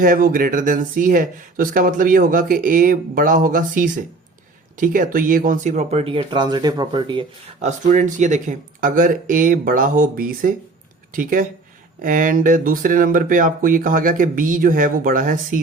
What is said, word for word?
है वो greater than सी है, तो इसका मतलब ये होगा कि ए बड़ा होगा सी से, ठीक है। तो ये कौन सी प्रॉपर्टी है, ट्रांजिटिव प्रॉपर्टी है। स्टूडेंट्स ये देखें, अगर ए बड़ा हो बी से, ठीक है, एंड दूसरे नंबर पे आपको ये कहा गया कि बी जो है वो बड़ा है सी